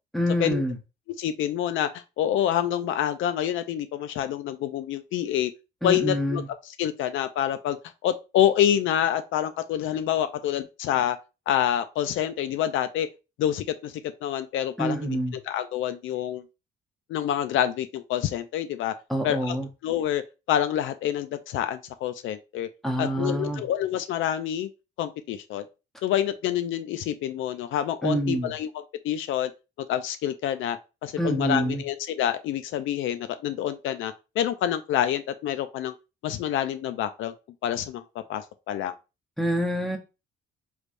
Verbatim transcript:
So puwedeng Hmm. isipin mo na, oo, hanggang maaga ngayon at hindi pa masyadong nagbo-boom yung V A, why not Mm. mag-upskill ka na para 'pag ot O-A na at parang katulad halimbawa katulad sa, ah, call center 'di ba dati, though sikat na sikat naman pero parang hindi Mm. pinag-aagawan yung ng mga graduate yung call center 'di ba? Pero out of Oo. nowhere parang lahat ay nagdagsaan sa call center at nag Ah. nagkaroon ng mas maraming competition. So why not gano'n din isipin mo 'no, habang onti pa Hmm. lang yung competition, mag-upskill ka na kasi 'pag marami na Mm. yan sila ibig sabihin naka nandoon ka na, meron ka ng client at meron ka ng mas malalim na background kumpara sa mga papasok pa lang. Hmm.